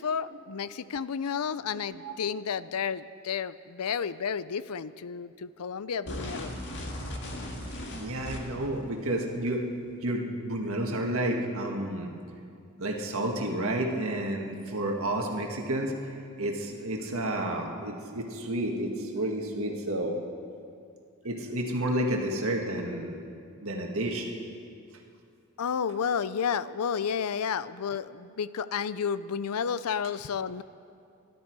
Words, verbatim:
for Mexican buñuelos, and I think that they're they're very very different to to Colombia buñuelos. Yeah, I know because your your buñuelos are like um like salty, right? And for us Mexicans, it's it's uh it's it's sweet. It's really sweet. So it's it's more like a dessert than than a dish. Oh well, yeah, well, yeah, yeah, yeah. But because and your buñuelos are also